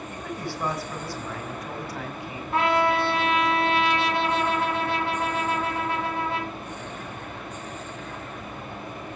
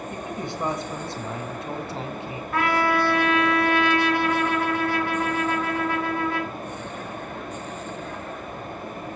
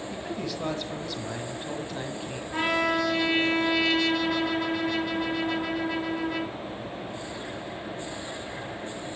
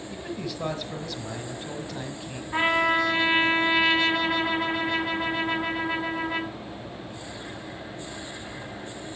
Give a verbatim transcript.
Peace was from his mind the whole time came.